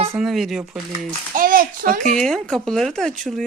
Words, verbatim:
Sana veriyor polis. Evet sonra. Bakayım kapıları da açılıyor.